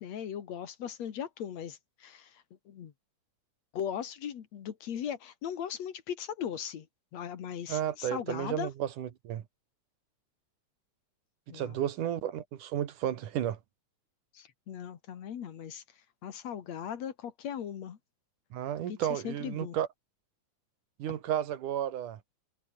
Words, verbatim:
né? Eu gosto bastante de atum, mas gosto de, do que vier. Não gosto muito de pizza doce, mas Ah, tá. Eu também já não salgada, gosto muito bem. Pizza doce, não, não sou muito fã também, não. não, também não, mas a salgada, qualquer uma. Ah, Pizza é então, e sempre no, bom. ca- e no caso agora.